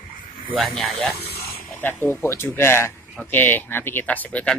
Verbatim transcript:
buahnya ya. Ada kerupuk juga. Oke, nanti kita sebutkan